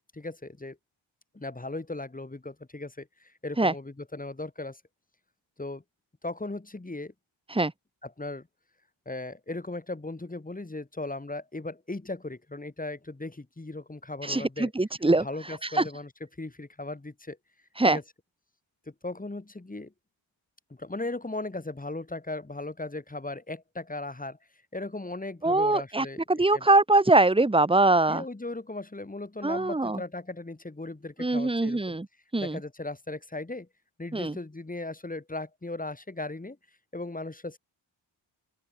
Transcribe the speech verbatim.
ঠিক আছে? যে না ভালোই তো লাগলো অভিজ্ঞতা ঠিক আছে। এরকম হ্যাঁ। অভিজ্ঞতা নেওয়া দরকার আছে। তো তখন হচ্ছে গিয়ে হ্যাঁ। আপনার অ্যা এরকম একটা বন্ধুকে বলি যে, "চল আমরা এবার এইটা করি।" কারণ এটা একটু দেখি কি রকম খাবার ওরা সেটা দেয়। কি ছিল? ভালো কাজ করলে মানুষকে ফ্রি, ফ্রি খাবার দিচ্ছে। ঠিক হ্যাঁ। আছে? তো তখন হচ্ছে গিয়ে মানে এরকম অনেক আছে ভালো টাকার ভালো কাজের খাবার, এক টাকার আহার এরকম ও অনেকভাবে ওরা এক আসলে টাকা দিয়েও এর খাবার পাওয়া যায়? ওরে বাবা! হ্যাঁ, ওই যে ঐরকম আসলে মূলত নামমাত্র ও! তারা টাকাটা নিচ্ছে, গরিবদেরকে হুম, হুম, খাওয়াচ্ছে হুম, এরকম। হুম, দেখা যাচ্ছে রাস্তার এক সাইডে হুম। নির্দিষ্ট দিনে আসলে ট্রাক নিয়ে ওরা আসে গাড়ি নিয়ে এবং মানুষরা